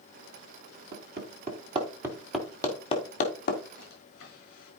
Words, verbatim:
(no speech)